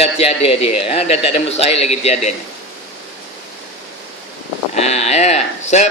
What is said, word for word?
tiada dia, ha? Dah tak ada mustahil lagi tiadanya. Ha, ya.